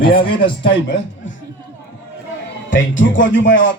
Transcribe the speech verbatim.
Again as time eh. Thank you. Tuko nyuma ya